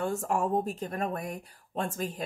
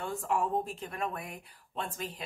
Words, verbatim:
Those all will be given away once we hit